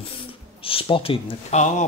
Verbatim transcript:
spotting the car